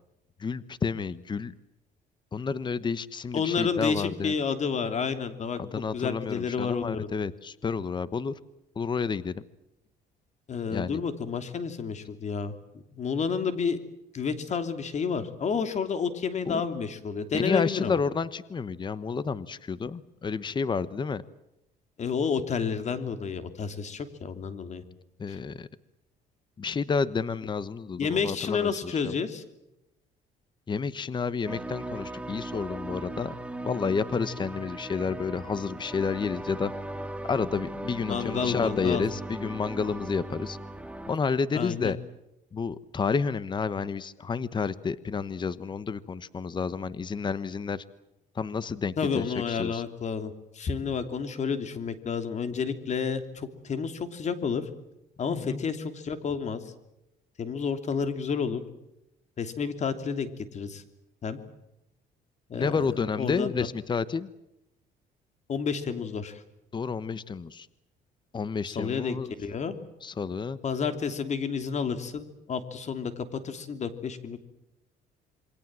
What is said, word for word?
Gül pide mi? Gül. Onların öyle değişik isimli bir şey Onların daha değişik vardı. bir adı var. Aynen. Bak Adını çok güzel hatırlamıyorum pideleri şu an var ama evet onların. evet süper olur abi olur. Olur oraya da gidelim. Ee, dur Yani bakalım başka nesi meşhurdu ya? Muğla'nın da bir güveç tarzı bir şeyi var. Ama hoş orada ot yemeği bu daha bir meşhur oluyor. en iyi Denenebilir aşçılar ama. oradan çıkmıyor muydu ya? Muğla'dan mı çıkıyordu? Öyle bir şey vardı değil mi? E, o otellerden dolayı. Otel sesi çok ya ondan dolayı. Ee, bir şey daha demem lazımdı da dur onu Yemek işini hatırlamaya nasıl çalışacağım. çözeceğiz? Yemek işini abi yemekten konuştuk. İyi sordum bu arada. Vallahi yaparız kendimiz bir şeyler böyle hazır bir şeyler yeriz ya da arada bir, bir gün atıyorum Mangal dışarıda mangal. yeriz. Bir gün mangalımızı yaparız. Onu hallederiz Aynen. de bu tarih önemli abi. Hani biz hangi tarihte planlayacağız bunu onu da bir konuşmamız lazım. Hani izinler mizinler tam nasıl denk Tabii onu getireceksiniz? ayarlamak lazım. Şimdi bak onu şöyle düşünmek lazım. Öncelikle çok Temmuz çok sıcak olur. Ama Fethiye çok sıcak olmaz. Temmuz ortaları güzel olur. Resmi bir tatile denk getiririz. Hem Ne var o Ee, dönemde oradan da resmi tatil? on beş Temmuz var. Doğru on beş Temmuz. on beş Salıya denk Temmuz geliyor. Salı. Pazartesi bir gün izin alırsın. Hafta sonunda kapatırsın. dört beş günlük